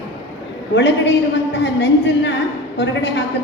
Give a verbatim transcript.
ಒಳಗಡೆ ಇರುವಂತಹ ನಂಜನ್ನ ಹೊರಗಡೆ ಹಾಕ